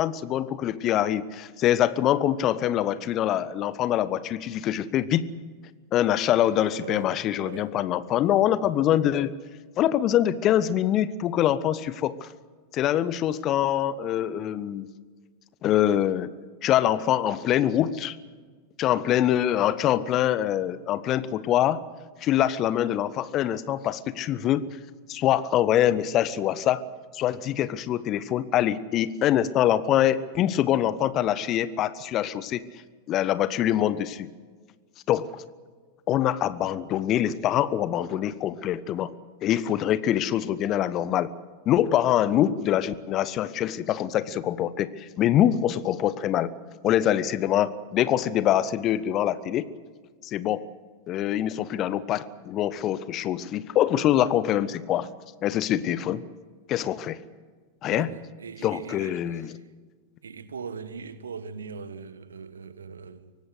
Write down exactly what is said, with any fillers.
trente secondes pour que le pire arrive. C'est exactement comme tu enfermes la voiture dans la, l'enfant dans la voiture, tu dis que je fais vite un achat là dans le supermarché, je reviens prendre l'enfant. Non, on n'a pas besoin de, on n'a pas besoin de quinze minutes pour que l'enfant suffoque. C'est la même chose quand euh, euh, tu as l'enfant en pleine route, tu es en, pleine, tu es en, plein, euh, en plein trottoir, tu lâches la main de l'enfant un instant parce que tu veux soit envoyer un message sur WhatsApp, soit dire quelque chose au téléphone, allez, et un instant, l'enfant est, une seconde, l'enfant t'a lâché, il est parti sur la chaussée, la, la voiture lui monte dessus. Donc, on a abandonné, les parents ont abandonné complètement. Et il faudrait que les choses reviennent à la normale. Nos parents à nous, de la génération actuelle, c'est pas comme ça qu'ils se comportaient. Mais nous, on se comporte très mal. On les a laissés devant, dès qu'on s'est débarrassé d'eux devant la télé, c'est bon. Euh, ils ne sont plus dans nos pattes, nous on fait autre chose. Et autre chose là qu'on fait même, c'est quoi? C'est sur le téléphone. Qu'est-ce qu'on fait? Rien. Donc, euh,